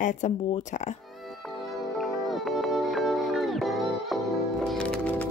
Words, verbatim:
add some water.